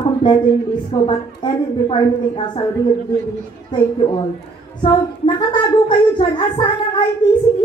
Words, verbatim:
completing this po, but and before anything else, I really, really thank you all. So, nakatago kayo dyan. At sana ang I T C